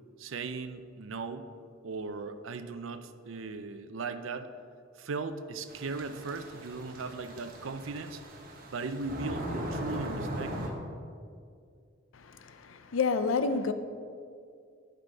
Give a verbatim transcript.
Saying no or I do not uh, like that felt scary at first. You don't have like that confidence, but it revealed control and respect. Yeah, letting go